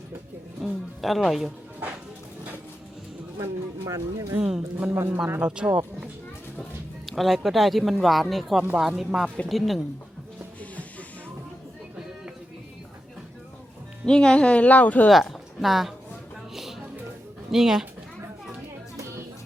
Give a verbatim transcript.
อืมอร่อยอยู่มันมันใช่ไหมอืมมันมันมันเราชอบอะไรก็ได้ที่มันหวานนี่ความหวานนี่มาเป็นที่หนึ่งนี่ไงเฮ้ยเล่าเธออะนะนี่ไง